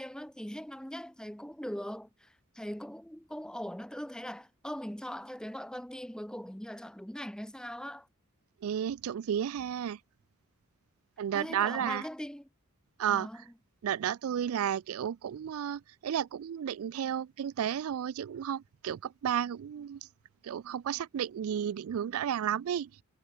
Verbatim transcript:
em á, thì hết năm nhất thấy cũng được, thấy cũng cũng ổn. Nó tự dưng thấy là ơ mình chọn theo tiếng gọi con tim, cuối cùng hình như là chọn đúng ngành hay sao á. Ê, trộm vía ha. Còn Ơ đợt thế đó cậu học là marketing. Ờ, ờ đợt đó tôi là kiểu cũng ờ, ấy là cũng định theo kinh tế thôi chứ cũng không kiểu cấp ba cũng kiểu không có xác định gì định hướng rõ ràng lắm ấy.